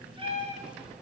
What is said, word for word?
(no speech)